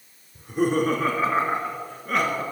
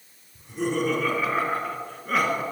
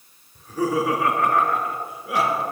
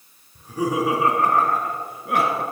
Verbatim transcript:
(no speech)